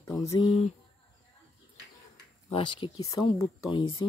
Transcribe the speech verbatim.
Botãozinho. Eu acho que aqui são botõezinhos.